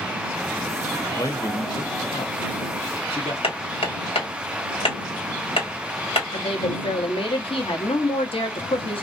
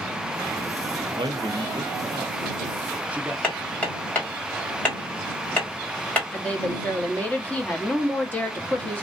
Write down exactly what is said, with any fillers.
The day they fairly made it, he had no more dare to put his